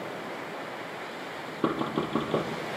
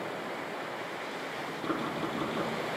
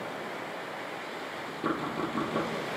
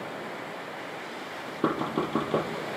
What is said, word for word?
(no speech)